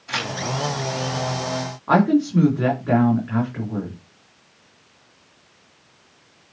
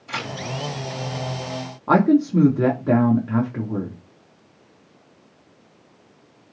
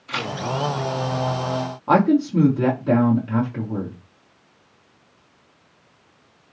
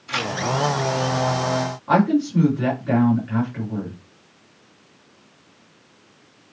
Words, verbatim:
I can smooth that down afterward.